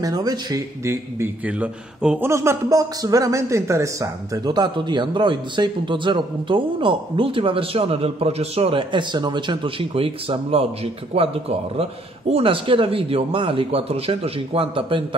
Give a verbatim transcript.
M nove C di Bickel. Oh, uno smart box veramente interessante, dotato di Android sei punto zero punto uno, l'ultima versione del processore S novecentocinque X Amlogic quad core, una scheda video Mali quattrocentocinquanta penta